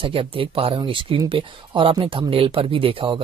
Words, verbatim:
जैसा कि आप देख पा रहे होंगे स्क्रीन पे और आपने थंबनेल पर भी देखा होगा।